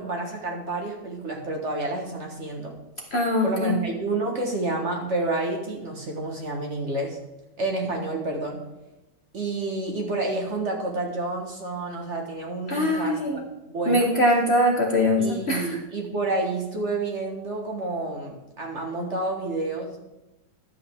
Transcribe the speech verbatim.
van a sacar varias películas, pero todavía las están haciendo. Ah, Por lo ok. menos hay uno que se llama Variety, no sé cómo se llama en inglés, en español, perdón. Y, y por ahí es con Dakota Johnson, o sea, tiene un, un cast Ay, me bueno. encanta Dakota Johnson. Y, y por ahí estuve viendo como han, han montado videos